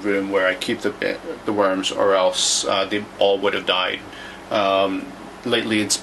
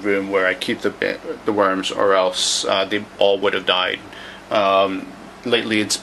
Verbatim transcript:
room where I keep the the worms, or else uh, they all would have died. Um, lately it's